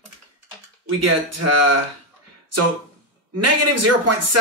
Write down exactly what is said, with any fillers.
we get, uh, so negative zero point seven